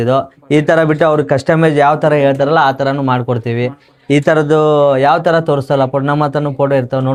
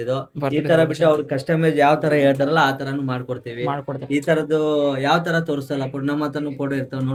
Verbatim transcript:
ಈ ತರ ಬಿಟ್ಟು ಅವ್ರು ಕಸ್ಟಮೈಸ್ ಯಾವ ತರ ಹೇಳ್ತಾರಲ್ಲ ಆ ತರಾನು ಮಾಡ್ಕೊಡ್ತೀವಿ. ಈ ತರದ್ದು ಯಾವ ತರ ತೋರಿಸಲ್ಲ ನಮ್ಮ ಹತ್ರನು ಫೋಟೋ ಇರ್ತಾವ.